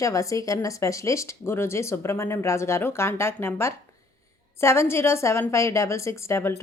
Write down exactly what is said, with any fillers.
వశీకరణ స్పెషలిస్ట్ గురూజీ సుబ్రహ్మణ్యం రాజు గారు. Contact number seven zero seven five double six double two